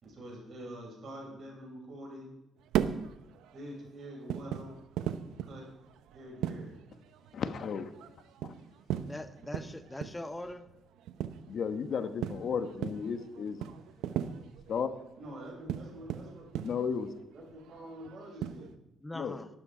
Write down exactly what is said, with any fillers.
So it's uh start Devin McCourty, then to Eric Weddle, cut Eric Berry. Oh. That that's your, that's your order? Yeah, you got a different order for me. It's is start. No, that's, that's what that's what. No, it was. That's what Paul Rogers did. No. no.